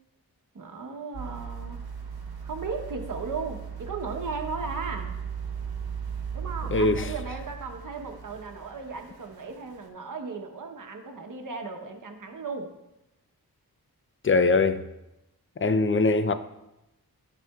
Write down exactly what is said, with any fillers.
Ngỡ không biết thiệt sự luôn, chỉ có ngỡ ngàng thôi à, đúng không? Ừ. Bây giờ em có cần thêm một từ nào nữa, bây giờ anh cần nghĩ thêm là ngỡ gì nữa mà anh có thể đi ra được, em cho anh thắng luôn. Trời ơi, em bữa nay học